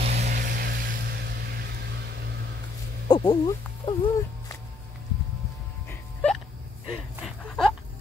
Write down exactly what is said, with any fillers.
Oh, oh.